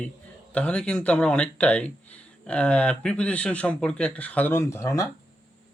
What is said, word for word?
তাহলে কিন্তু আমরা অনেকটাই প্রিপোজিশন সম্পর্কে একটা সাধারণ ধারণা